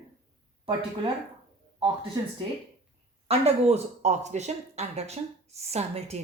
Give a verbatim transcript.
particular oxidation state undergoes oxidation and reduction simultaneously.